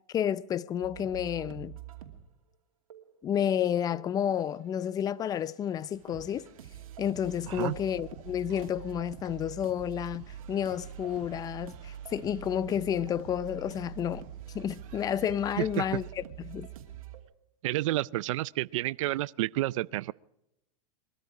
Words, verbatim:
que después como que me, me da como, no sé si la palabra es como una psicosis, entonces como Ajá. que me siento como estando sola, ni a oscuras, sí, y como que siento cosas, o sea, no, me hace mal, mal. ¿Eres de las personas que tienen que ver las películas de terror?